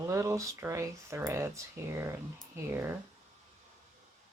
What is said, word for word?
little stray threads here and here.